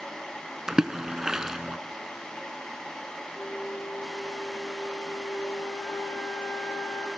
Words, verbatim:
(no speech)